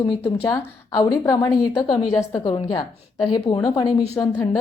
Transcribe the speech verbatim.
तुम्ही तुमच्या आवडीप्रमाणे इथं कमी जास्त करून घ्या. तर हे पूर्णपणे मिश्रण थंड